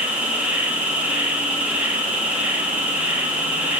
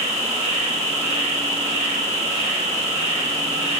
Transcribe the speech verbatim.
(no speech)